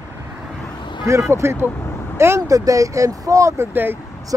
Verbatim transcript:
Beautiful people, in the day and for the day.